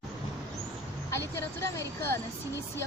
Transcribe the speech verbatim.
A literatura americana se inicia